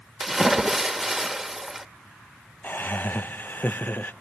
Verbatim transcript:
(no speech)